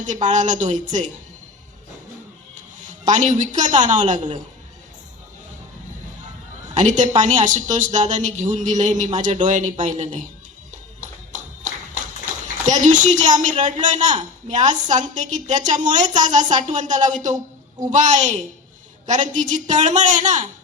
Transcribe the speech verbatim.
ते बाळाला धुवायचंय, पाणी विकत आणावं लागलं आणि ते पाणी आशुतोष दादाने घेऊन दिलंय, मी माझ्या डोळ्याने पाहिलं नाही. त्या दिवशी जे आम्ही रडलोय ना, मी आज सांगते की त्याच्यामुळेच आज हा साठवण तलाव इथं उभा आहे. कारण ती जी तळमळ आहे ना